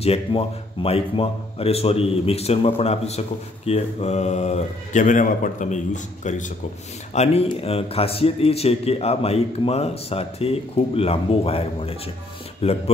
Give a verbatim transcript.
જેકમાં, માઇકમાં અરે સોરી મિક્સરમાં પણ આપી શકો કે કેમેરામાં પણ તમે યુઝ કરી શકો. આની ખાસિયત એ છે કે આ માઇકમાં સાથે ખૂબ લાંબો વાયર મળે છે, લગભગ